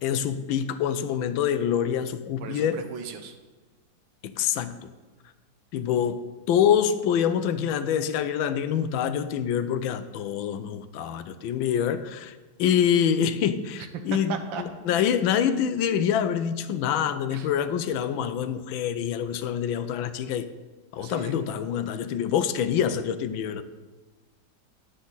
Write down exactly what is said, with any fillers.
en su peak o en su momento de gloria, en su cúspide. Por esos prejuicios. Exacto. Tipo, todos podíamos tranquilamente decir abiertamente que nos gustaba Justin Bieber porque a todos nos gustaba Justin Bieber. Y, y nadie, nadie te debería haber dicho nada, ¿entendés? Pero era considerado como algo de mujer y algo que solamente le iba a gustar a las chicas. Y a vos también te gustaba como cantaba Justin Bieber. Vos querías ser Justin Bieber.